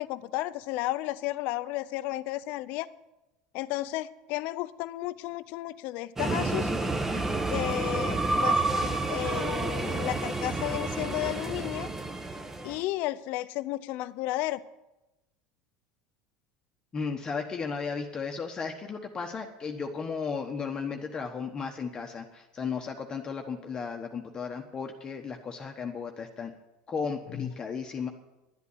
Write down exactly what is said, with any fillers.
mi computadora, entonces la abro y la cierro, la abro y la cierro veinte veces al día. Entonces, ¿qué me gusta mucho, mucho, mucho de esta Asus? Que pues, eh, la carcasa viene siendo de aluminio y el flex es mucho más duradero. Mm, sabes que yo no había visto eso. ¿Sabes qué es lo que pasa? Que yo como normalmente trabajo más en casa, o sea, no saco tanto la, comp- la- la computadora porque las cosas acá en Bogotá están complicadísimas.